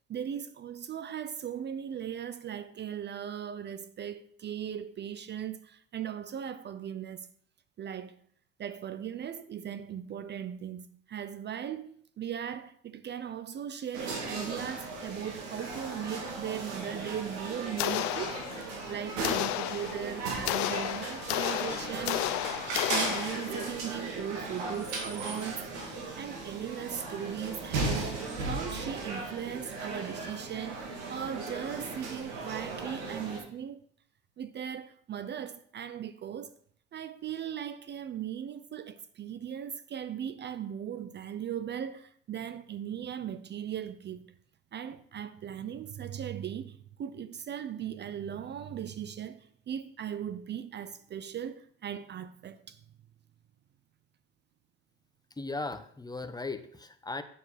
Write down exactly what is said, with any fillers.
There is also has so many layers like a love, respect, care, patience, and also a forgiveness. Like that forgiveness is an important thing. As while we are, it can also share ideas about how to make their mother day more meaningful, like together, conversation, and revisiting the old photos, albums, and telling us stories about how she influenced our decision, or just sitting quietly and listening with their mothers. And because I feel like a meaningful experience can be a more valuable than any a material gift, and I'm planning such a day could itself be a long decision if I would be as special and heartfelt. Yeah, you are right. And